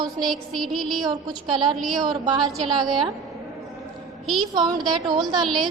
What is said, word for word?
उसने एक सीढ़ी ली और कुछ कलर लिए और बाहर चला गया। He found that all the lace